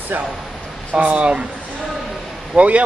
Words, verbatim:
So. Um. Well, yeah.